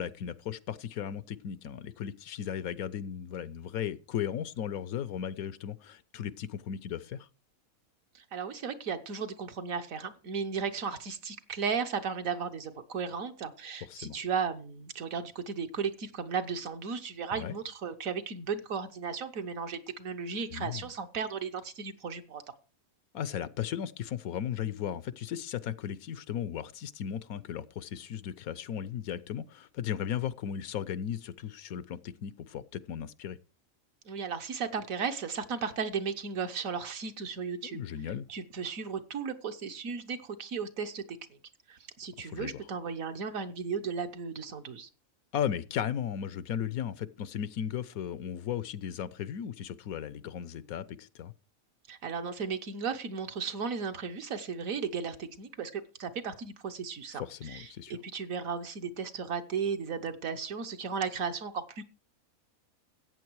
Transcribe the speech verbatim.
avec une approche particulièrement technique, hein. Les collectifs, ils arrivent à garder une voilà, une vraie cohérence dans leurs œuvres malgré justement tous les petits compromis qu'ils doivent faire? Alors oui, c'est vrai qu'il y a toujours des compromis à faire, hein, mais une direction artistique claire, ça permet d'avoir des œuvres cohérentes. Si Forcément. tu as, hum, tu regardes du côté des collectifs comme Lab deux cent douze, tu verras, ils Ouais. montrent euh, qu'avec une bonne coordination, on peut mélanger technologie et Mmh. création sans perdre l'identité du projet pour autant. Ah, ça a l'air passionnant ce qu'ils font, faut vraiment que j'aille voir. En fait, tu sais si certains collectifs justement ou artistes, ils montrent, hein, que leur processus de création en ligne directement? En fait, j'aimerais bien voir comment ils s'organisent, surtout sur le plan technique pour pouvoir peut-être m'en inspirer. Oui, alors si ça t'intéresse, certains partagent des making-of sur leur site ou sur YouTube. Génial, Tu peux suivre tout le processus, des croquis aux tests techniques. Si tu faut que veux, j'aille je peux voir. t'envoyer un lien vers une vidéo de Lab deux cent douze. Ah mais carrément, hein, moi je veux bien le lien. En fait, dans ces making of, heu, on voit aussi des imprévus ou c'est surtout, voilà, les grandes étapes et cetera? Alors dans ces making-of, ils montrent souvent les imprévus, ça c'est vrai, et les galères techniques, parce que ça fait partie du processus, hein. Forcément, oui, c'est Et sûr. puis tu verras aussi des tests ratés, des adaptations, ce qui rend la création encore plus